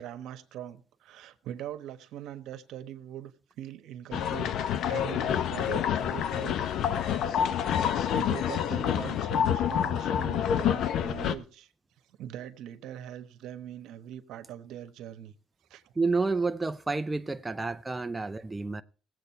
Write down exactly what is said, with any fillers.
Rama strong. Without Lakshmana, the story would feel incomplete. That later helps them in every part of their journey. You know about the fight with the Tadaka and other demon?